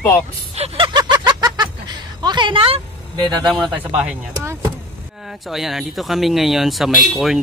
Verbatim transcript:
Pox. Okay na? Hindi, dadaan muna tayo sa bahay niya. Okay. So ayan, nandito kami ngayon sa may corn